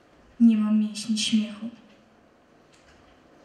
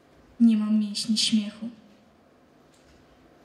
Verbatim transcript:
Nie mam mięśni śmiechu.